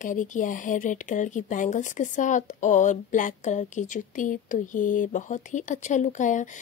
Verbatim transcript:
Carry किया है red colour की बैंगल्स के साथ और ब्लैक कलर की जूती। तो ये बहुत ही अच्छा लुक आया।